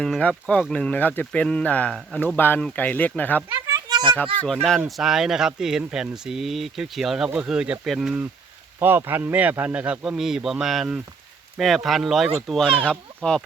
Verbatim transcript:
นะครับคอกหนึ่งนะครับจะเป็นอ่าอนุบาลไก่เล็กนะครับนะครับส่วนด้านซ้ายนะครับที่เห็นแผ่นสีเขียวๆนะครับก็คือจะเป็นพ่อพันธุ์แม่พันธุ์นะครับก็มีอยู่ประมาณแม่พันธุ์ร้อยกว่าตัวนะครับพ่อ